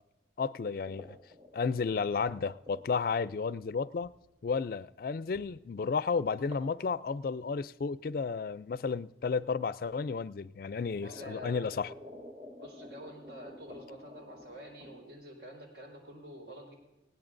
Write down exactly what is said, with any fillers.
اطلع يعني، انزل على العده واطلعها عادي وانزل واطلع، ولا انزل بالراحه وبعدين لما اطلع افضل قارس فوق كده مثلا ثلاث اربع ثواني وانزل؟ يعني اني اني آه، الاصح؟ بص، جو ان انت تقرص بقى تلات اربع ثواني وتنزل، الكلام ده الكلام ده كله غلط